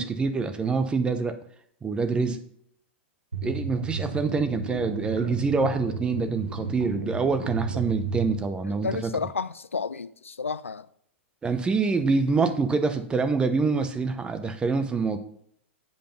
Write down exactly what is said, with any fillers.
كتير الافلام، هو الفيل الازرق وولاد رزق. ايه مفيش افلام تاني كان فيها. جزيره واحد واثنين ده كان خطير، الاول كان احسن من التاني طبعا لو انت التاني فاكره. الصراحة حسيته عبيط الصراحة يعني. كان في بيمطلوا كده في الكلام وجايبين ممثلين داخلينهم في الموضوع.